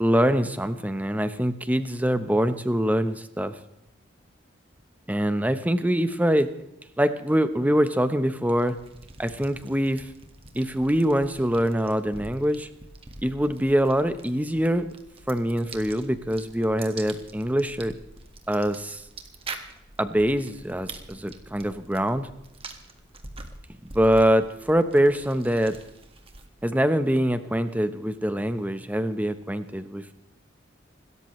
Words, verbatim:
learning something, and I think kids are born to learn stuff. And I think we, if I, like we, we were talking before, I think we, if we want to learn another language, it would be a lot easier for me and for you because we all have English as a base, as, as a kind of ground. But for a person that has never been acquainted with the language, haven't been acquainted with